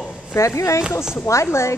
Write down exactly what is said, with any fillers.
Grab your ankles, wide legs.